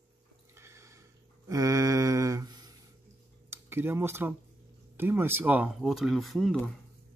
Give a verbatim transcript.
É... Queria mostrar... Tem mais... Ó, outro ali no fundo, ó.